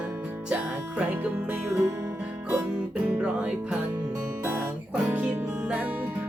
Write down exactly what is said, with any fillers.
จากใครก็ไม่รู้คนเป็นร้อยพันต่างความคิดนั้น